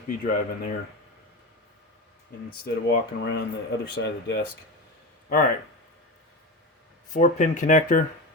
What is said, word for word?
be driving there instead of walking around the other side of the desk. All right, four pin connector.